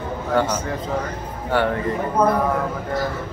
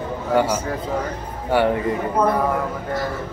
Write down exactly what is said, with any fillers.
മറ്റേ